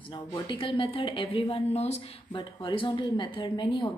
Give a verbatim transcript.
Now vertical method everyone knows, but horizontal method many of